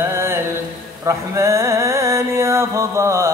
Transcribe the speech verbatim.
الرحمن يا فضائل